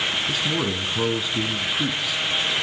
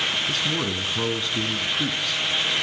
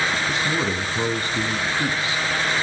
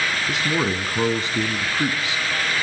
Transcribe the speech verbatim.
This morning Chloe steamed crepes.